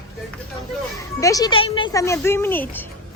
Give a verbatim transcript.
বেশি টাইম নাই সামিয়া, দুই মিনিট।